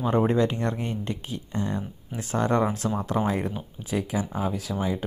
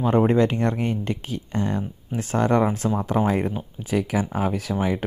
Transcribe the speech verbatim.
മറുപടി ബാറ്റിംഗ് ഇറങ്ങിയ ഇന്ത്യക്ക് നിസ്സാര റൺസ് മാത്രമായിരുന്നു ജയിക്കാൻ ആവശ്യമായിട്ട്